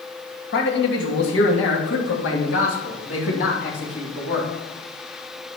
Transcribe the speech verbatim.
Private individuals here and there could proclaim the gospel. They could not execute the work.